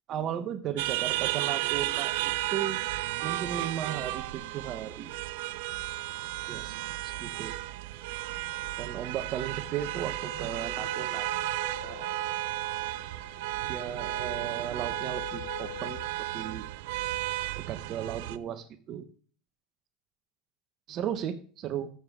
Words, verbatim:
Awalku dari Jakarta ke Natuna itu mungkin lima hari tujuh hari ya segitu. Dan ombak paling gede itu waktu ke Natuna. Nah, dia eh, lautnya lebih open, lebih dekat ke laut luas gitu. Seru sih, seru.